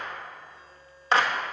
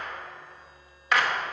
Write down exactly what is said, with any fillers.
(no speech)